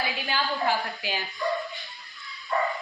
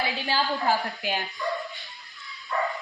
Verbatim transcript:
Quality में आप उठा सकते हैं।